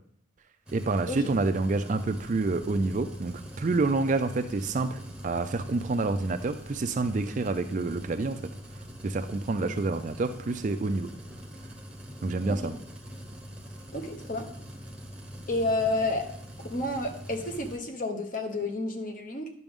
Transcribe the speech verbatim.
Et par la suite, on a des langages un peu plus euh, haut niveau. Donc, plus le langage en fait est simple à faire comprendre à l'ordinateur, plus c'est simple d'écrire avec le, le clavier en fait, de faire comprendre la chose à l'ordinateur, plus c'est haut niveau. Donc j'aime bien ça. Ok, trop bien. Et euh, comment, est-ce que c'est possible genre de faire de l'engineering